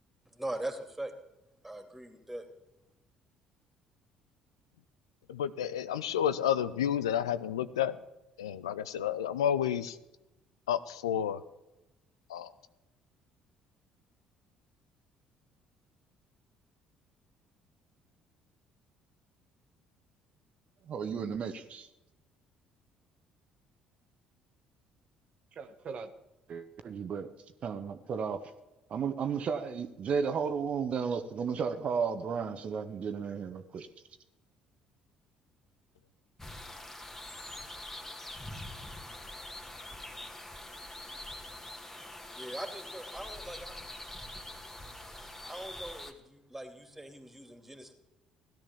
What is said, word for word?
No, that's a fact. I agree with that. But I'm sure it's other views that I haven't looked at. And like I said, I'm always up for um, oh, are you in the Matrix? Trying to cut out, but trying to cut off. I'm gonna, I'm gonna try, Jay, to hold the room down. I'm gonna try to call Brian so that I can get him in here real quick. Yeah, I just, I don't like, I, I don't know if you, like you saying he was using Genesis,